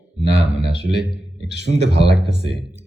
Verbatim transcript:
না মানে আসলে একটু শুনতে ভালো লাগতেছে।